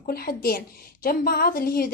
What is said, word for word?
كل حدين جنب بعض اللي هي